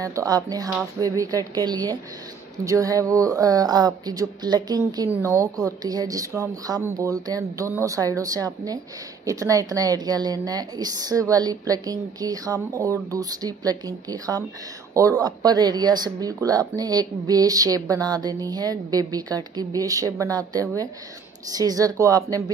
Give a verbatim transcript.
तो आपने half baby cut के लिए जो है वो आपकी जो प्लकिंग की नोक होती है, जिसको हम खम बोलते हैं, दोनों साइडों से आपने इतना इतना एरिया लेना है। इस वाली प्लकिंग की खम और दूसरी प्लकिंग की खम और अपर एरिया से बिल्कुल आपने एक बेस शेप बना देनी है। बेबी कट की बेस शेप बनाते हुए सीजर को आपने